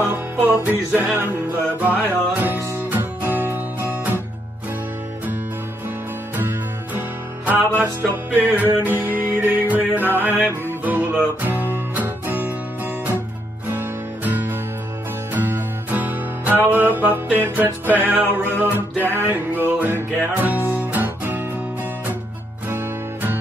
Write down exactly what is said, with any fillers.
Appeltjes en de bijaards. Have I stopped been eating when I'm full up? How about them transparent dangling carrots?